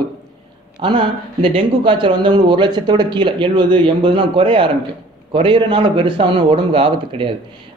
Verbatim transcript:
ஆனால் இந்த டெங்கு காய்ச்சல் வந்தவங்களுக்கு ஒரு லட்சத்தை விட கீழே எழுபது எண்பதுலாம் குறைய ஆரம்பிக்கும். குறையிறனால பெருசாக ஒன்றும் உடம்புக்கு ஆபத்து கிடையாது.